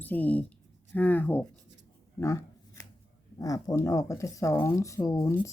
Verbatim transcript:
สี่ห้าหกเนาะผลออกก็จะสองศูนย์